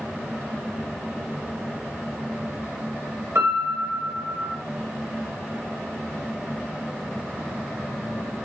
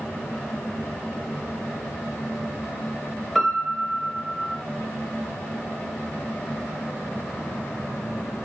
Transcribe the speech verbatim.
(no speech)